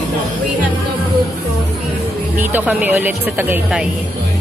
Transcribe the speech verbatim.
We have some good coffee. Dito kami ulit sa Tagaytay.